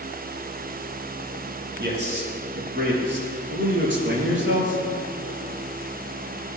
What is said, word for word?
Yes, greatest. Will you explain yourself?